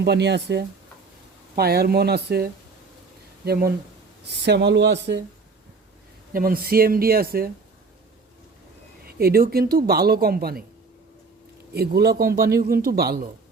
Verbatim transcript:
Company আছে, ফায়ারমন আছে, যেমন শ্যামালু আছে, যেমন সিএমডি আছে, এটাও কিন্তু ভালো কোম্পানি, এগুলা কোম্পানিও কিন্তু ভালো।